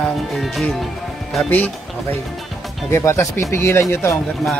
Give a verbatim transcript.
ang engine. Copy? Okay. Okay pa. Tapos pipigilan nyo to hanggat ma